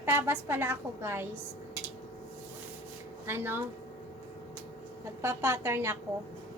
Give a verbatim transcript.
Tabas pala ako, guys. Ano? Nagpa-pattern ako.